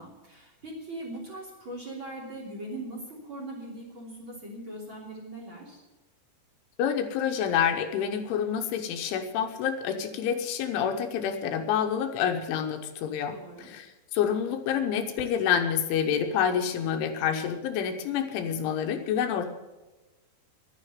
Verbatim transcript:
Peki bu tarz projelerde güvenin nasıl korunabildiği konusunda senin gözlemlerin neler? Böyle projelerde güvenin korunması için şeffaflık, açık iletişim ve ortak hedeflere bağlılık ön planda tutuluyor. Doğru. Sorumlulukların net belirlenmesi, veri paylaşımı ve karşılıklı denetim mekanizmaları güven